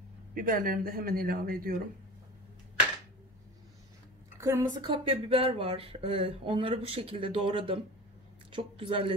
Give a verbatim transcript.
Biberlerimi de hemen ilave ediyorum. Kırmızı kapya biber var. Onları bu şekilde doğradım. Çok güzel